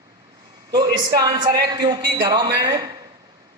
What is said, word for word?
तो इसका आंसर है क्योंकि घरों में